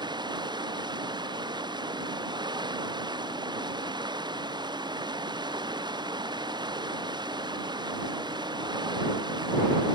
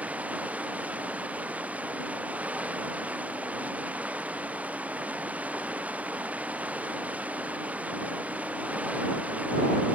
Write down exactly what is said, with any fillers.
(no speech)